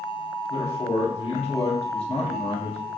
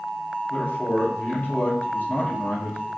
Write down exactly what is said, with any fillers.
Therefore, the intellect is not united